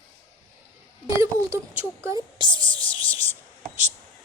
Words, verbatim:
Beni buldum. Çok garip. Pis pis pis pis. Şşt.